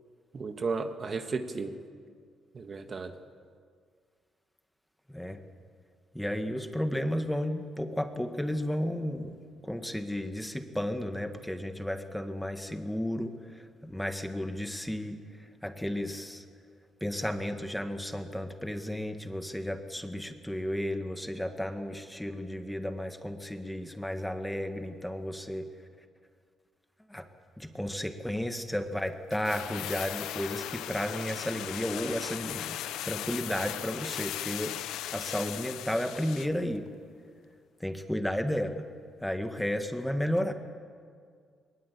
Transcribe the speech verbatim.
Muito a, a refletir, é verdade. Né? E aí os problemas vão, pouco a pouco, eles vão, como se diz, dissipando, né? Porque a gente vai ficando mais seguro, mais seguro de si, aqueles pensamentos já não são tanto presentes, você já substituiu ele, você já está num estilo de vida mais, como se diz, mais alegre, então você, de consequência, vai estar rodeado de coisas que trazem essa alegria ou essa tranquilidade para você, porque a saúde mental é a primeira aí, tem que cuidar é dela, aí o resto vai melhorar.